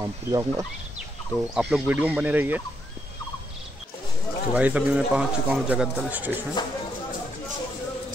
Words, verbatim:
रामपुर जाऊंगा, तो आप लोग वीडियो में बने रहिए। तो भाई अभी मैं पहुंच चुका हूं जगद्दल स्टेशन।